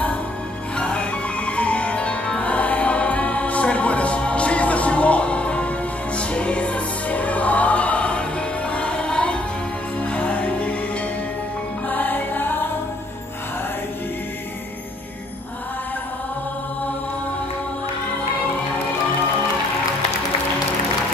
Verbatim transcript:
Say it with us. Jesus, you are. Jesus, you are. My life. I give my love. I give you my all.